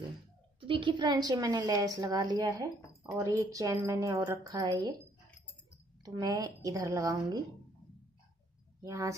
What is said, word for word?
तो देखिए फ्रेंड्स, ये मैंने लैस लगा लिया है और एक चैन मैंने और रखा है ये, तो मैं इधर लगाऊंगी यहाँ